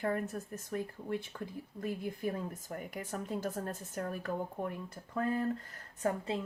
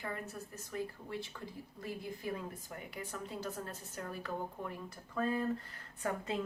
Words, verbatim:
occurrences this week which could leave you feeling this way, okay? Something doesn't necessarily go according to plan, something